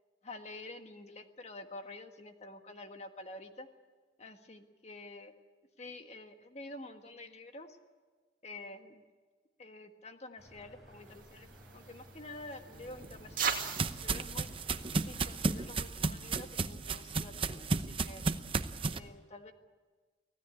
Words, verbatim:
a leer en inglés, pero de corrido, sin estar buscando alguna palabrita. Así que sí, eh, he leído un montón de libros, eh, eh, tanto nacionales como internacionales, aunque más que nada leo internacionales, pero es muy difícil conseguir los buenos libros en internacionales, así que eh, tal vez